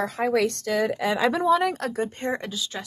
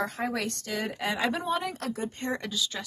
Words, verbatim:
high-waisted, and I've been wanting a good pair of distressed